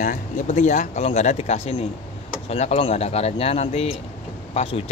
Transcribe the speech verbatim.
Ya, ini penting ya, kalau nggak ada dikasih nih. Soalnya kalau nggak ada karetnya nanti pas hujan